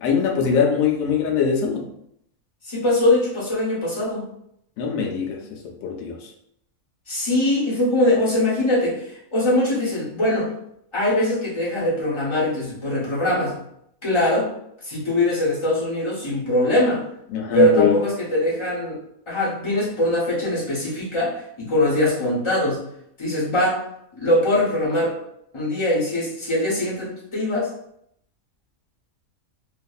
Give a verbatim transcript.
¿Hay una posibilidad muy, muy grande de eso? Sí pasó, de hecho pasó el año pasado. No me digas eso, por Dios. Sí, y fue como de, o sea, imagínate, o sea, muchos dicen, bueno, hay veces que te dejan de programar y te pues, reprogramas. Claro, si tú vives en Estados Unidos, sin problema. Ajá, pero tampoco es que te dejan, ajá, vienes por una fecha en específica y con los días contados. Te dices, va, lo puedo reprogramar un día y si, es, si al día siguiente tú te ibas,